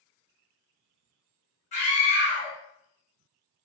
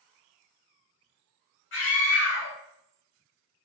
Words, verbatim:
(no speech)